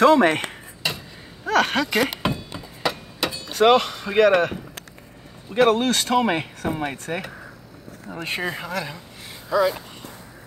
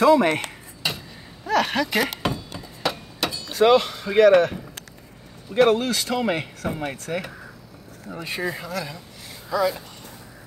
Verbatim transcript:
Tome. Ah, okay. So we got a we got a loose tome, some might say. Not really sure. I don't know. All right.